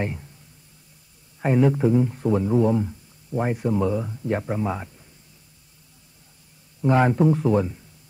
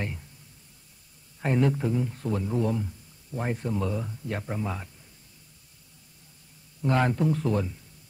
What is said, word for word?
ให้นึกถึงส่วนรวมไว้เสมออย่าประมาทงานทุกส่วน